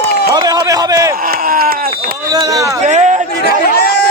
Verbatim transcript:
হবে হবে হবে